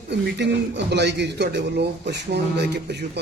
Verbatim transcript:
meeting बुलाई गई ਤੁਹਾਡੇ ਵੱਲੋਂ ਪਸ਼ੂਆਂ ਨੂੰ ਲੈ ਕੇ ਪਸ਼ੂ